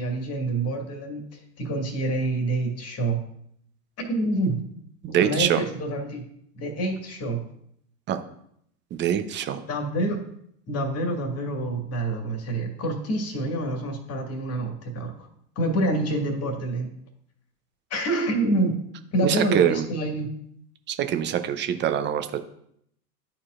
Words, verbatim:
Legend Borderland, ti consiglierei The Eight Show. The Eight Show? Mi è piaciuto tanti... The Eight Show. Ah, The Eight Show. Davvero, davvero, davvero bella come serie. Cortissima, io me la sono sparata in una notte, cavolo. Come pure Alice in the Borderland. Mi sa che, sai che mi sa che è uscita la nuova stagione.